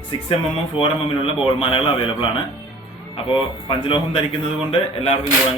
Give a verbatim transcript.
Six M എമ്മും four M എമ്മിലുള്ള ball മാലകൾ available ആണ്. അപ്പോൾ പഞ്ചലോഹം ധരിക്കുന്നത് കൊണ്ട് എല്ലാവർക്കും ഗുണങ്ങൾ